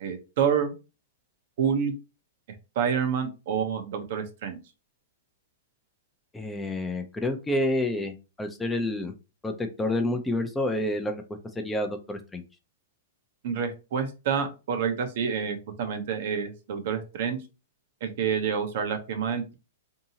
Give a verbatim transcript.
Eh, Thor, Hulk, Spider-Man o Doctor Strange. Eh, creo que al ser el protector del multiverso, eh, la respuesta sería Doctor Strange. Respuesta correcta, sí, eh, justamente es Doctor Strange el que llega a usar la gema del